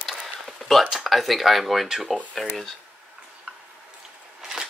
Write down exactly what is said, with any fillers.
But I think I am going to, oh, there he is.